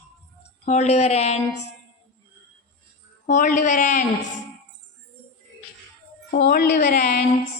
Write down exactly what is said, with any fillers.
Hold your hands. Hold your hands. Hold your hands.